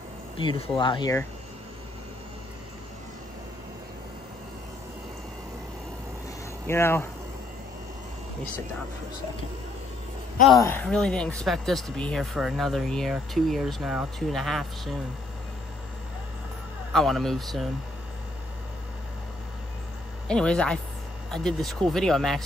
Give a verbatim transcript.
beautiful out here. You know, let me sit down for a second. Oh, I really didn't expect this to be here for another year, two years now, two and a half soon. I want to move soon. Anyways, I, I did this cool video at Max